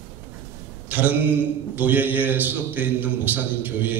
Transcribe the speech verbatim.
다른 노예에 소속되어 있는 목사님 교회에